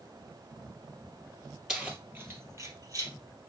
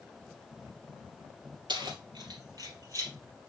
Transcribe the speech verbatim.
(no speech)